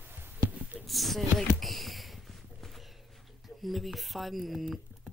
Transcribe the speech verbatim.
let's say like maybe five